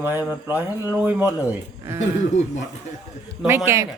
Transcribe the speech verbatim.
ไม้มันปล่อยให้ลุยหมดเลยลุยหมดไม่แกง